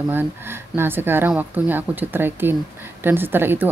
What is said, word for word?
teman. Nah sekarang waktunya aku jetrekin, dan setelah itu